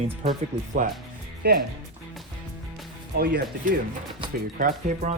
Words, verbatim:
It's perfectly flat. Then all you have to do is put your craft paper on